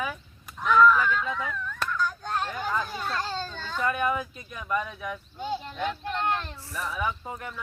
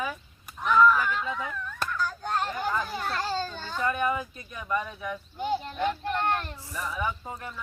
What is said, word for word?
કેટલા કેટલા થાય? આ નિશાળે આવે કે ક્યાં બહાર જાય? લખતો કેમ